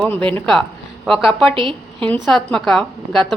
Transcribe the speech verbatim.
వెనుక ఒకప్పటి హింసాత్మక గతం